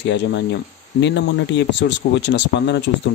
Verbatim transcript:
యాజమాన్యం. నిన్న మొన్నటి ఎపిసోడ్స్కు వచ్చిన స్పందన చూస్తుంటే